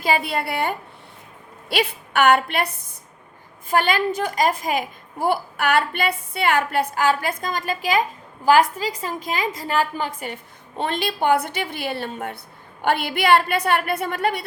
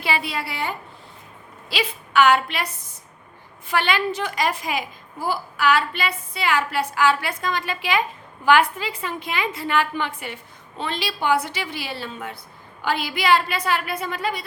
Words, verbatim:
क्या दिया गया है, इफ़ आर प्लस फलन जो एफ है वो आर प्लस से आर प्लस, आर प्लस का मतलब क्या है, वास्तविक संख्याएं धनात्मक, सिर्फ ओनली पॉजिटिव रियल नंबर्स, और ये भी आर प्लस आर प्लस है मतलब